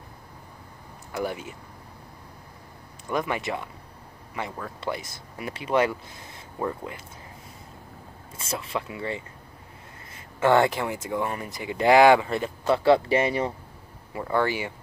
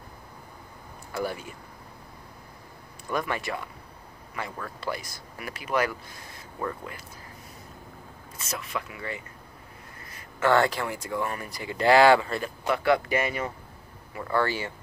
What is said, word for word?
I love you. I love my job, my workplace, and the people I work with. It's so fucking great. Uh, I can't wait to go home and take a dab. Hurry the fuck up, Daniel. Where are you?